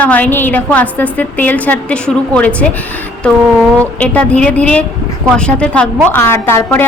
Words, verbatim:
হয়নি। এই দেখো আস্তে আস্তে তেল ছাড়তে শুরু করেছে, তো এটা ধীরে ধীরে কষাতে থাকবো। আর তারপরে